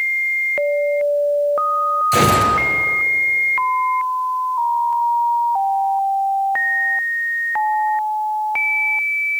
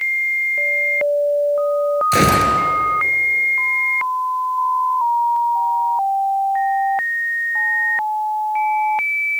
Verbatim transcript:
(no speech)